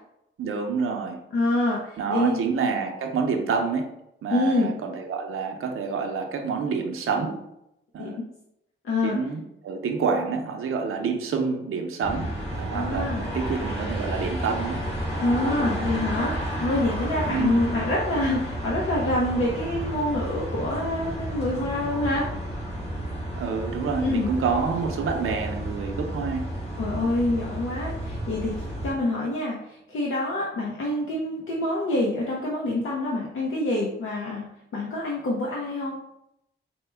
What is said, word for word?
Đúng rồi. Ờ, Nó chính thì là các món điểm tâm ấy, mà ừm. còn thể gọi là có thể gọi là các món điểm sắm. Đó, Điểm s ờ. tiếng ở tiếng Quảng á, họ sẽ gọi là dim sum, điểm sắm, hoặc là À. tiếng Việt mình có thể gọi là điểm tâm ấy. Ờ, vậy hả? Ôi, vậy tính ra Ừm. bạn bạn rất là bạn rất là rành về cái ngôn ngữ của người Hoa luôn ha? Ừ, đúng rồi, mình Ừm. cũng có một số bạn bè là người gốc Hoa. Trời ơi, giỏi quá! Vậy thì cho mình hỏi nha, khi đó bạn ăn cái cái món gì, ở trong cái món điểm tâm đó bạn ăn cái gì và bạn có ăn cùng với ai hông?